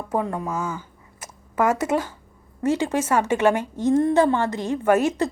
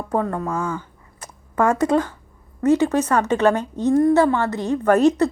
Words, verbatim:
சாப்பிட்ணுமா பார்த்துக்கலாம், வீட்டுக்கு போய் சாப்பிட்டுக்கலாமே, இந்த மாதிரி வயிற்று